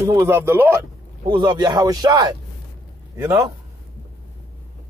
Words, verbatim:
who was of the Lord, who was of Yahushua, you know.